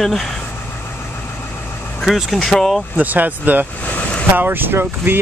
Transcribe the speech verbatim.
Cruise control. This has the Power Stroke V